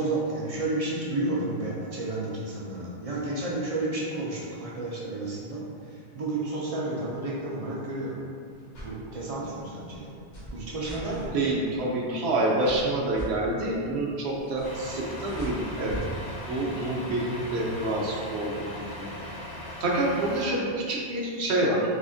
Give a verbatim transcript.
Yani şöyle bir şey hiç duyuyor muydun veya çevrendeki insanlardan? Ya geçen gün şöyle bir şey konuştuk arkadaşlar arasında. Bugün sosyal medyada reklam olarak görüyorum. Bu tesadüf mü sence? Bu hiç başına gelmedi mi? Değil, tabii. Hayır, başıma da geldi. Bunu çok da sık da duydum. Evet. Bu, bu benim de rahatsız oldum. Fakat burada şöyle küçük bir şey var.